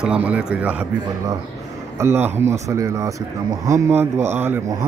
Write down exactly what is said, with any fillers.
अस्सलाम वालेकुम या हबीब अल्लाह, अल्लाहुम्मा सल्ली अला सय्यिदिना मुहम्मद व आले मुहम्मद।